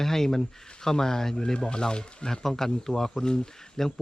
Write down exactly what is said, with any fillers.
ให้มันเข้ามาอยู่ในบ่อเรานะครับป้องกันตัวคนเลี้ยงปู